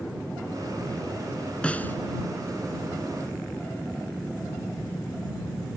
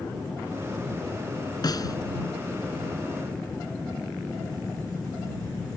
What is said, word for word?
(no speech)